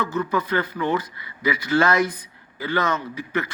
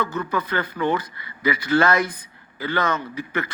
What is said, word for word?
group of lymph nodes that lies along the pectoral